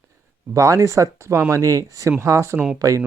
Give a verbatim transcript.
బానిసత్వం అనే సింహాసనంపై